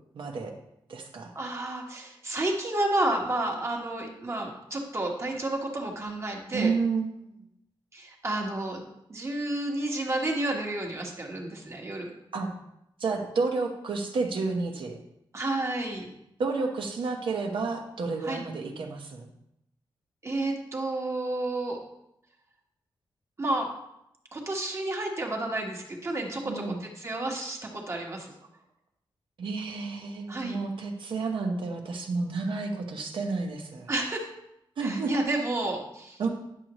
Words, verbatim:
までですか？ああ、最近は、まあまあ、あの、まあ、ちょっと体調のことも考えうて、ーん。あの、じゅうにじまでには寝るようにはしてるんですね、夜。あ、じゃあ努力してじゅうにじ。はい。努力しなければどれぐはい。らいまでいけます？えっと、まあ、今年に入ってはまだないですけど、去年ちょこちょこうん。徹夜はしたことあります。ええ、はい。もう徹夜なんて私も長いことしてないです。いや、でもうん。